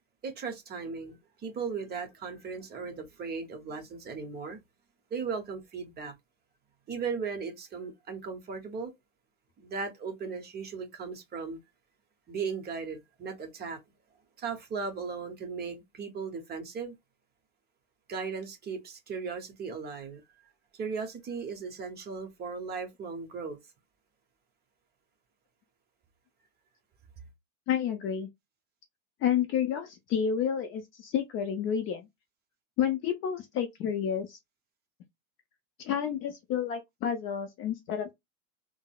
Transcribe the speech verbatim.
It trusts timing. People with that confidence aren't afraid of lessons anymore. They welcome feedback, even when it's com- uncomfortable. That openness usually comes from being guided, not attacked. Tough love alone can make people defensive. Guidance keeps curiosity alive. Curiosity is essential for lifelong growth. I agree. And curiosity really is the secret ingredient. When people stay curious, challenges feel like puzzles instead of